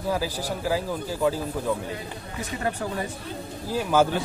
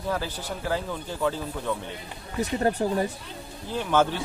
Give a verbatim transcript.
यहाँ रजिस्ट्रेशन कराएंगे, उनके अकॉर्डिंग उनको जॉब मिलेगी। किसकी तरफ से ऑर्गेनाइज? ये माधुरी